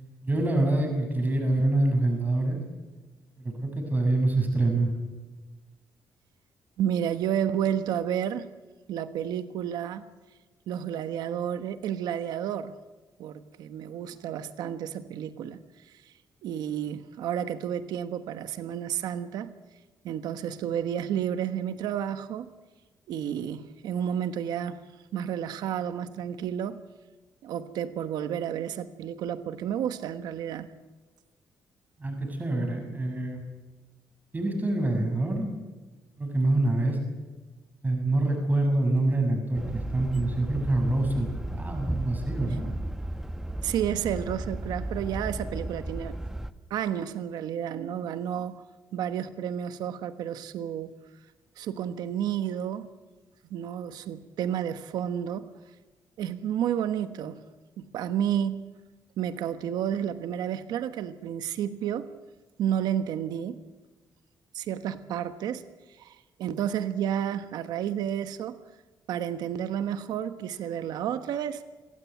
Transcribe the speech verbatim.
Yo la verdad es que quería ir a ver una de los Vengadores, pero creo que todavía no se estrena. Mira, yo he vuelto a ver la película Los Gladiadores, El Gladiador, porque me gusta bastante esa película. Y ahora que tuve tiempo para Semana Santa, entonces tuve días libres de mi trabajo y en un momento ya más relajado, más tranquilo, opté por volver a ver esa película porque me gusta en realidad. Ah, qué chévere. Eh, sí he visto El Gladiador, creo que más de una vez. Eh, no recuerdo el nombre del actor que es tan conocido, creo que era Russell Crowe, algo así, ¿verdad? Sí, es el Russell Crowe, pero ya esa película tiene años en realidad, ¿no? Ganó varios premios Oscar, pero su, su contenido, ¿no? Su tema de fondo es muy bonito. A mí me cautivó desde la primera vez. Claro que al principio no le entendí ciertas partes, entonces ya a raíz de eso, para entenderla mejor, quise verla otra vez